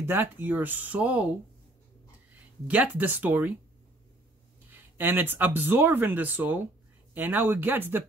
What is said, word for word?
that your soul gets the story and it's absorbing the soul, and now it gets the